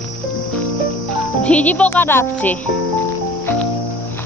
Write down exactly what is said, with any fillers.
ঝিঝি পোকা ডাকছে।